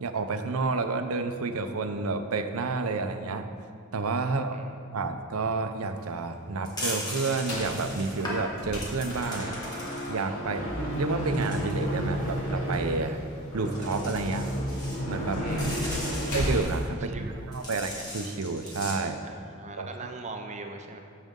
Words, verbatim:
อยากออกไปข้างนอกแล้วก็เดินคุยกับคนแบบแปลกหน้าเลยอะไรเงี้ยแต่ว่าถ้าอืมอาจก็อยากจะนัดเจอเพื่อนอยากแบบมีฟิลแบบเจอเพื่อนบ้างอยากไปเรียกว่าเป็นงานอดิเรกได้ไหมแบบเราไปลูฟท็อปอะไรเงี้ยเหมือนแบบอืมไปดื่มนะไปดื่มข้างนอกไปอะไรเงี้ยชิวๆใช่อ่าแล้วก็นั่งมองวิวใช่ไหม